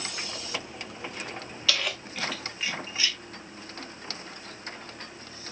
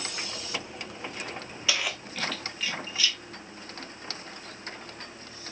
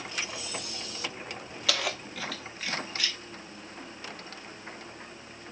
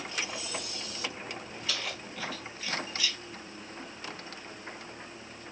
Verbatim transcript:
(no speech)